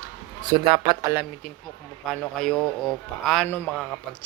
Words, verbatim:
So, dapat alamin din po kung paano kayo o paano makakapag